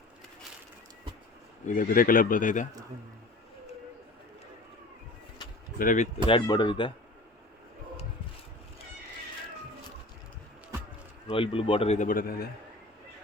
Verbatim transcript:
ಇದು grey colour ಬರ್ತೈತೆ, grey with red border ಇದೆ, ರಾಯಲ್ ಬ್ಲೂ ಬಾರ್ಡರ್ ಇದೆ ಬರ್ತೈತೆ.